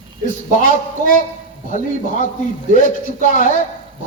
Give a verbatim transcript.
इस बात को भली भांति देख चुका है।